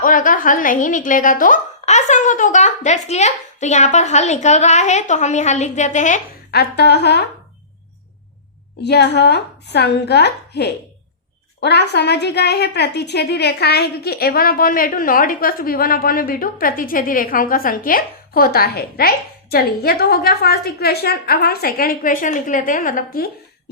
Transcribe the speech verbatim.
और अगर हल नहीं निकलेगा तो असंगत होगा। That's clear. तो यहाँ पर हल निकल रहा है तो हम यहाँ लिख देते हैं अतः यह संगत है। और आप समझ ही गए हैं प्रतिच्छेदी रेखाएं हैं, क्योंकि ए वन अपॉन में ए to not equal to be one upon में बी टू प्रतिच्छेदी रेखाओं का संकेत होता है, राइट। चलिए ये तो हो गया फर्स्ट इक्वेशन। अब हम सेकेंड इक्वेशन लिख लेते हैं, मतलब कि